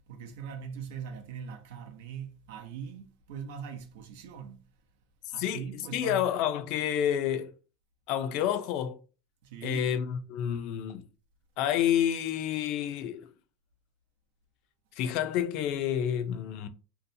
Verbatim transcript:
porque es que realmente ustedes allá tienen la carne ahí, pues más a disposición. Sí, Aquí, pues sí, a- para... aunque, aunque ojo, Sí, eh, mm, hay, fíjate que mm,